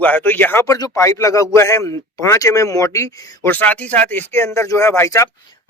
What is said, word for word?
हुआ है। तो यहाँ पर जो पाइप लगा हुआ है पांच एम एम मोटी और साथ ही साथ इसके अंदर जो है भाई साहब